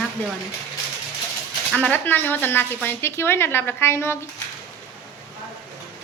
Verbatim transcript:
નાખ દેવાની. આમાં રત્નામી હોત નાખી પણ તીખી હોય ને એટલે આપણે ખાઈ ન ગઈ.